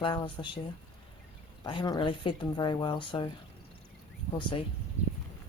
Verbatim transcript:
flowers this year. But I haven't really fed them very well, so we'll see.